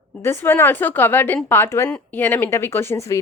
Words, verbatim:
This one also covered in part one E N M interview questions video.